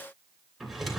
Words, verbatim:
(no speech)